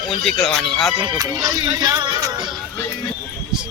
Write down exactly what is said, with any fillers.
ઊંચી કરવાની, હાથ ઊંચો કરવાનો.